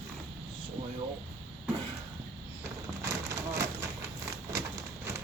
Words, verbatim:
soil.